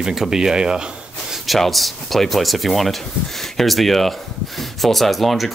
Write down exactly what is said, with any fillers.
Even could be a uh, child's play place if you wanted. Here's the uh, full-size laundry